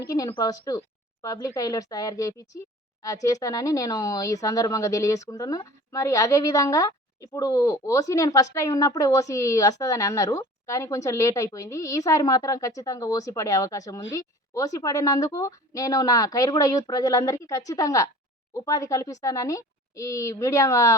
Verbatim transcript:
నేను first public highlights తయారు చేయించి చేస్తానని నేను ఈ సందర్భంగా తెలియజేసుకుంటున్నా. మరి అదేవిధంగా ఇప్పుడు ఓసీ నేను ఫస్ట్ టైం ఉన్నప్పుడే ఓసీ వస్తుందని అన్నారు, కానీ కొంచెం లేట్ అయిపోయింది. ఈసారి మాత్రం ఖచ్చితంగా ఓసీ పడే అవకాశం ఉంది. ఓసీ పడినందుకు నేను నా ఖైరుగూడ యూత్ ప్రజలందరికీ ఖచ్చితంగా ఉపాధి కల్పిస్తానని ఈ మీడియా